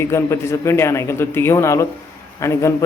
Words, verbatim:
गणपतीचं पिंडी आणाय गेलो, ती घेऊन आलो आणि गणपती